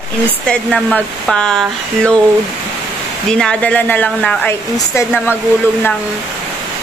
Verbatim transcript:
Instead na magpa-load, dinadala na lang na, ay instead na magulog ng